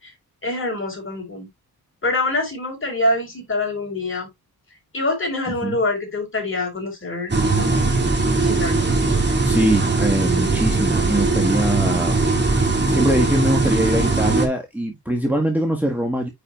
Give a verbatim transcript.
Es hermoso Cancún. Pero aún así me gustaría visitar algún día. ¿Y vos tenés algún Ujú. lugar que te gustaría conocer y visitar? Sí, eh, muchísimo. Me gustaría, siempre dije que me gustaría ir a Italia y principalmente conocer Roma.